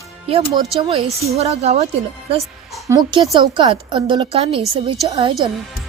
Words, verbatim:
या मोर्चामुळे सिहोरा गावातील मुख्य चौकात आंदोलकांनी सभेचे आयोजन